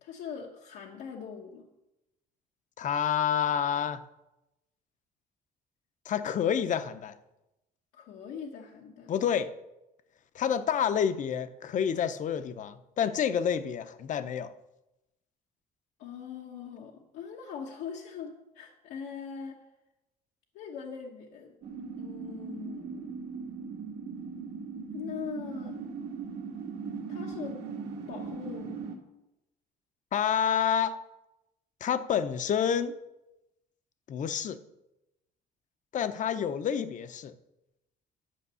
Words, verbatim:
它是寒带动物吗？它它可以在寒带，可以在寒带。不对，它的大类别可以在所有地方，但这个类别寒带没有。哦，啊，那好抽象。呃，那个类别，嗯，那它是保护动物吗？它它本身不是，但它有类别是。